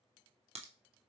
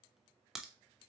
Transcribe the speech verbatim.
(no speech)